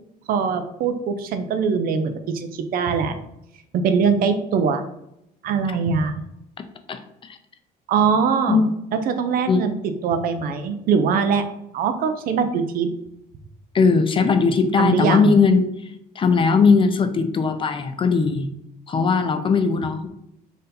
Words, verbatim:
พอพูดปุ๊บฉันก็ลืมเลยเหมือนเมื่อกี้ฉันคิดได้แหละมันเป็นเรื่องใกล้ตัวอะไรอ่ะอ๋อแล้วเธอต้องแลกอืมเงินติดตัวไปไหมหรือว่าแลกอ๋อก็ใช้บัตรยูทิปเออใช้บัตรยูทิปได้แต่ทำหรือยังว่ามีเงินทำแล้วมีเงินสดติดตัวไปอ่ะก็ดีเพราะว่าเราก็ไม่รู้เนาะ